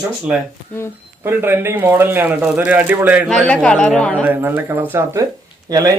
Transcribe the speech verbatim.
ഒരു ട്രെൻഡിങ് മോഡലിനാണ് കേട്ടോ. അതൊരു അടിപൊളിയായിട്ടുള്ള നല്ല കളർ ചാർട്ട്.